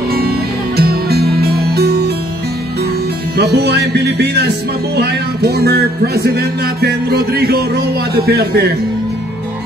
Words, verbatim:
Mabuhay ang Pilipinas, mabuhay ang former President natin, Rodrigo Roa Duterte.